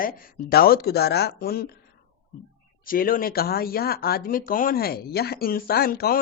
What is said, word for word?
है। दाऊद के द्वारा उन चेलों ने कहा, यह आदमी कौन है, यह इंसान कौन